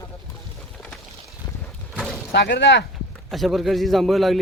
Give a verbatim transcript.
सागरदा अशा प्रकारची जांभळं लागली.